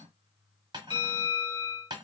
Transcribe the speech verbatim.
(no speech)